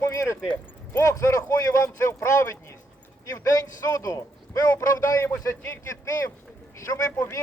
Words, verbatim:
повірити, Бог зарахує вам це в праведність. І в день суду ми оправдаємося тільки тим, що ми повіримо.